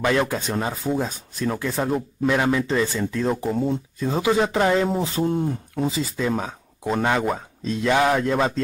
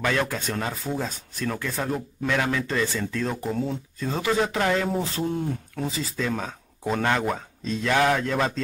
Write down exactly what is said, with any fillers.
vaya a ocasionar fugas, sino que es algo meramente de sentido común. Si nosotros ya traemos un, un sistema con agua y ya lleva tiempo